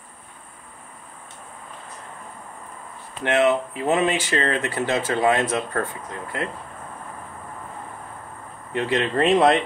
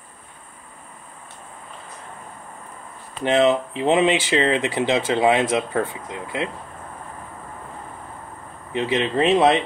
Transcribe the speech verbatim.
Now, you want to make sure the conductor lines up perfectly, okay? You'll get a green light